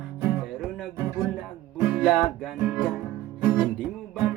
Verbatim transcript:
pero nagbulag-bulagan ka. Hindi mo ba